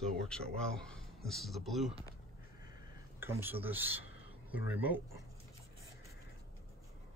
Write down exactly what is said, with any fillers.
So it works out well. This is the blue. Comes with this little remote.